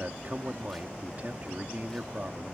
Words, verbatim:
Come what might, the attempt to regain their property